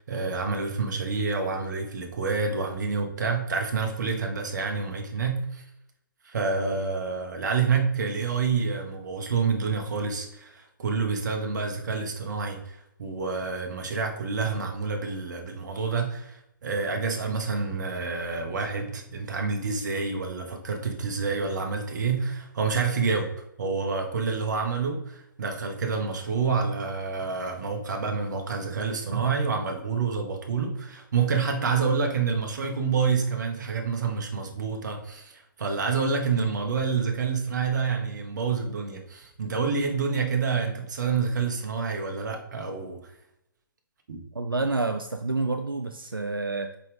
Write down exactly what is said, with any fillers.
آه، عملوا ايه في المشاريع وعملوا ايه في الاكواد وعاملين ايه وبتاع. انت عارف ان انا في كليه هندسه يعني ومعيد هناك. فالعيال هناك الاي اي مبوظ لهم الدنيا خالص. كله بيستخدم بقى الذكاء الاصطناعي، والمشاريع كلها معموله بال- بالموضوع ده. آه، اجي اسال مثلا آه، واحد انت عامل دي ازاي، ولا فكرت في دي ازاي، ولا عملت ايه، هو مش عارف يجاوب. هو كل اللي هو عمله دخل كده المشروع على موقع بقى من مواقع الذكاء الاصطناعي وعمله له وظبطه له. ممكن حتى عايز اقول لك ان المشروع يكون بايظ كمان في حاجات مثلا مش مظبوطه. فاللي عايز اقول لك ان الموضوع الذكاء الاصطناعي ده يعني مبوظ الدنيا. انت قول لي ايه الدنيا كده، انت بتستخدم الذكاء الاصطناعي ولا لا؟ او والله انا بستخدمه برضو، بس